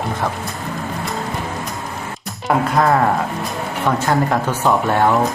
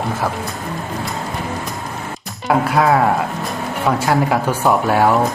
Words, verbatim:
นะครับตั้งค่าฟังก์ชันในการทดสอบแล้ว